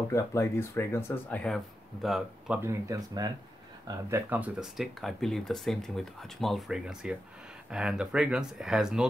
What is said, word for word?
How to apply these fragrances? I have the Club de Nuit Intense Man uh, that comes with a stick. I believe the same thing with Ajmal fragrance here. And the fragrance has no